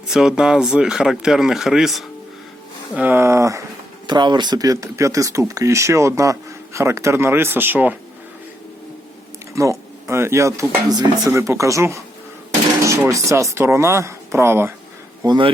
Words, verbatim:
Це одна з характерних рис е, траверсу п'ятиступки. І ще одна характерна риса, що ну, е, я тут звідси не покажу, що ось ця сторона права, вона